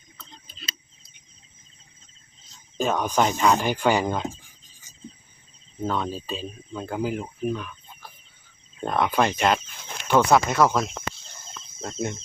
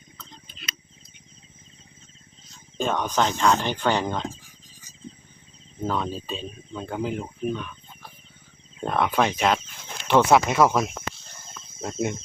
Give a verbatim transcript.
เดี๋ยวเอาสายชาร์จให้แฟนก่อนนอนในเต็นท์มันก็ไม่ลุกขึ้นมาเดี๋ยวเอาไฟชาร์จโทรศัพท์ให้เขาก่อนแป๊บนึง